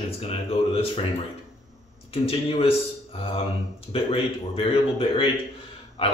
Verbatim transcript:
It's going to go to this frame rate. Continuous um, bit rate or variable bit rate,